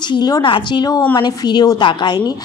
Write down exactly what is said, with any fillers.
ছিল না ছিল মানে ফিরেও তাকায়নি।